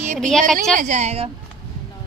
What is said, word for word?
ये पिघलने नहीं जाएगा।